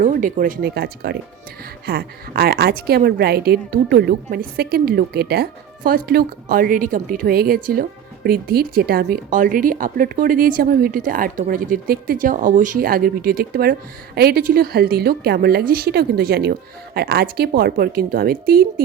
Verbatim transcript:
ডেকোরেশনের কাজ করে। হ্যাঁ, আর আজকে আমার ব্রাইডের দুটো লুক, মানে সেকেন্ড লুক এটা। ফার্স্ট লুক অলরেডি কমপ্লিট হয়ে গেছিলো বৃদ্ধির, যেটা আমি অলরেডি আপলোড করে দিয়েছি আমার ভিডিওতে। আর তোমরা যদি দেখতে চাও অবশ্যই আগের ভিডিও দেখতে পারো। আর এটা ছিল হলদি লুক, কেমন লাগছে সেটাও কিন্তু জানিও। আর আজকে পরপর কিন্তু আমি তিন